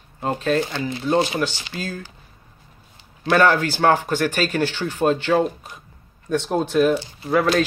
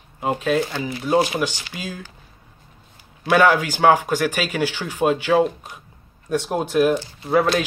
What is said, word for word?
Okay, and the Lord's going to spew men out of his mouth because they're taking his truth for a joke. Let's go to Revelation.